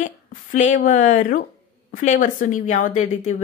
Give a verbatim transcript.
flavour flavours ನೀವು ಯಾವುದೇ ರೀತಿ